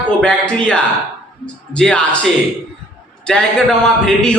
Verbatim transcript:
ও bacteria যে আছে Trichoderma viride